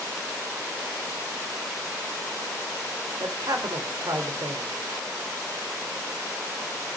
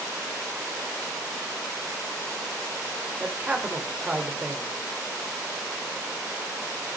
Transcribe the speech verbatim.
That's capital, cried the fairy.